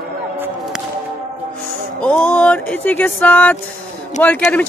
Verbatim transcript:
और इसी के साथ बॉल कैरी में